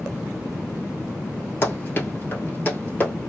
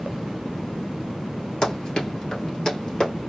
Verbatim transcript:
(no speech)